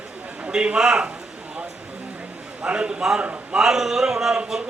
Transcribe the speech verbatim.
முடியுமா? மனது மாறணும். மாறுறது வரை உன்னால பொறுக்க